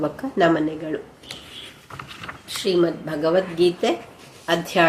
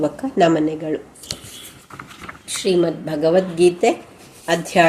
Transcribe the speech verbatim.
ನಮನೆಗಳು. ಶ್ರೀಮದ್ ಭಗವದ್ಗೀತೆ ಅಧ್ಯಾಯ